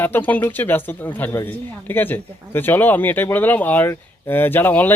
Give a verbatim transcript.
এত ফোন ঢুকছে, ব্যস্ত থাকবে আর কি। ঠিক আছে, তো চলো আমি এটাই বলে দিলাম। আর যারা অনলাইন